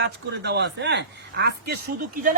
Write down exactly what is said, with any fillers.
কাজ করে দেওয়া আছে। হ্যাঁ, আজকে শুধু কি জানেন